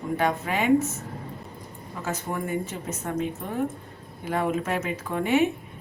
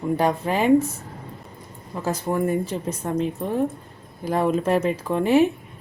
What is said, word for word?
ఉంటా ఫ్రెండ్స్. ఒక స్పూన్ తిని చూపిస్తాను మీకు. ఇలా ఉల్లిపాయ పెట్టుకొని